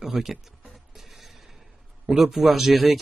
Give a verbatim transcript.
requête. On doit pouvoir gérer